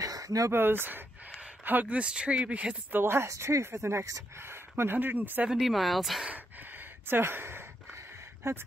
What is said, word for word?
Nobos hug this tree because it's the last tree for the next one hundred seventy miles. So that's